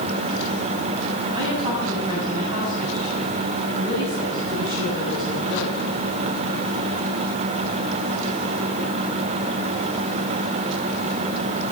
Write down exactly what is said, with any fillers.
Are you talking to like in the house really says to be sure that it's okay?